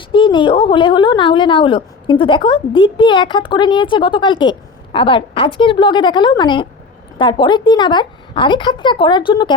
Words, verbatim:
বৃষ্টি নেই, ও হলে হলো না হলে না হলো। কিন্তু দেখো দিব্যি এক হাত করে নিয়েছে গতকালকে, আবার আজকের ব্লগে দেখালো মানে তারপরের দিন আবার আরেক হাতটা করার জন্য